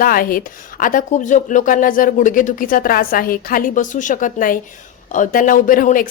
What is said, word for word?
आहेत. आता खूप जो लोकांना जर गुडघेदुखीचा त्रास आहे, खाली बसू शकत नाही, त्यांना उभे राहून